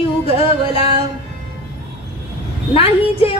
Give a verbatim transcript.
उगवला नाही जे